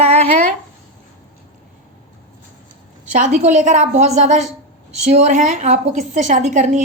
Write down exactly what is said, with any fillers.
आया है, शादी को लेकर आप बहुत ज़्यादा श्योर हैं, आपको किससे शादी करनी है।